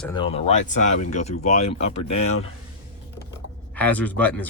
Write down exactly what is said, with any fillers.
And then on the right side, we can go through volume up or down. Hazards button is